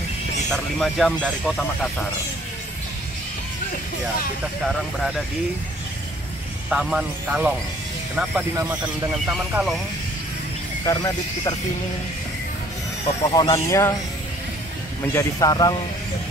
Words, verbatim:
sekitar lima jam dari kota Makassar. Ya, kita sekarang berada di Taman Kalong. Kenapa dinamakan dengan Taman Kalong? Karena di sekitar sini pepohonannya menjadi sarang